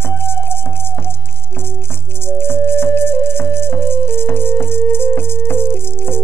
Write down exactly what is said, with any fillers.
(no speech)